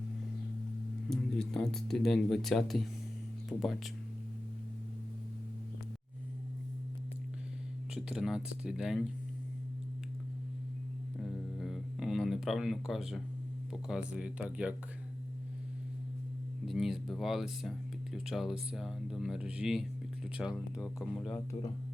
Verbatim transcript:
дев'ятнадцятий день, двадцятий. Побачимо. чотирнадцятий день. Воно неправильно каже. Показує так, як дні збивалися, підключалося до мережі, підключали до акумулятора.